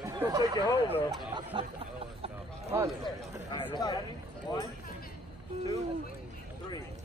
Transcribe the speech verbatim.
We'll take you home though. One, two, three.